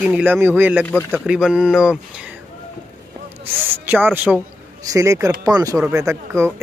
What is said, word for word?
की नीलामी हुई है लगभग तकरीबन चार सौ से लेकर पाँच सौ रुपये तक